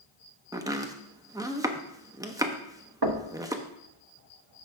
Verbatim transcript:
(no speech)